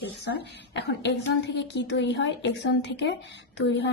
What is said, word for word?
Exon. এখন exon থেকে কি তৈরি হয়? এক্সন থেকে তৈরি হয়